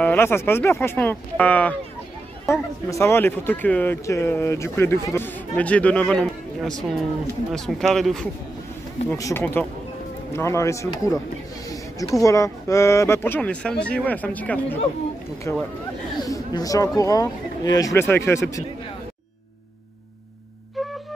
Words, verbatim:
Euh, là, ça se passe bien, franchement. Euh, mais ça va, les photos que, que du coup, les deux photos, Mehdi et Donovan, elles sont, elles sont carrées de fou. Donc, je suis content. On a réussi le coup là. Du coup, voilà. Euh, bah, pour dire, on est samedi, ouais, samedi quatre. Du coup. Donc, euh, ouais. Je vous tiens au courant et je vous laisse avec euh, cette petite.